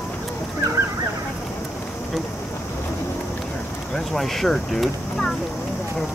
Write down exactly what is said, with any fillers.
That's my shirt, dude.